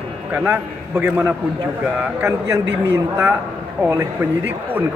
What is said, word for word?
Karena bagaimanapun juga kan yang diminta oleh penyidik pun